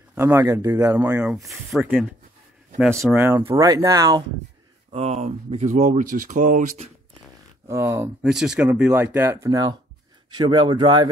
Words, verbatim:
I'm not going to do that. I'm not going to freaking mess around for right now, um, because Wilbert's is closed. Um, it's just going to be like that for now. She'll be able to drive it.